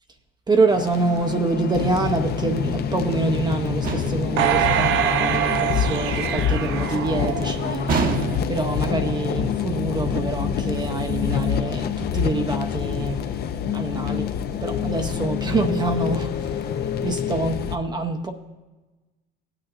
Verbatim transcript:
Per ora sono solo vegetariana perché è poco meno di un anno che sto seguendo questa nutrizione per qualche motivi etici, però magari in futuro proverò anche a eliminare tutti i derivati animali, però adesso piano piano mi sto a, a un po'